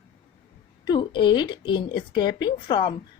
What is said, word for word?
to aid in escaping from